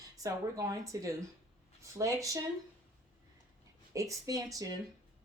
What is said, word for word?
So we're going to do flexion, extension,